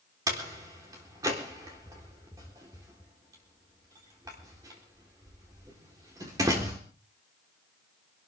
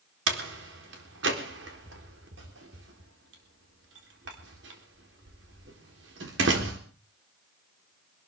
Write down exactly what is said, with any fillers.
(no speech)